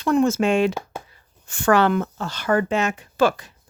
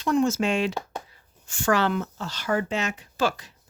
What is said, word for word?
one was made from a hardback book.